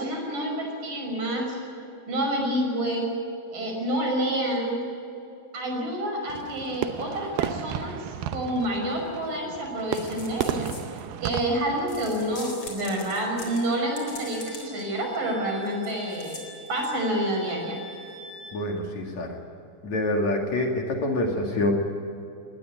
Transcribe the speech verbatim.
personas no investiguen más, no averigüen, eh, no lean, ayuda a que otras personas con mayor poder se aprovechen de ellas, que es algo que uno de verdad no le gustaría que sucediera, pero realmente pasa en la vida diaria. Bueno, sí, Sara. De verdad que esta conversación